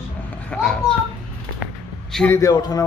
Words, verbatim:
সিঁড়ি দিয়ে ওঠানো